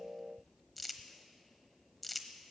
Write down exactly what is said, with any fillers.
(no speech)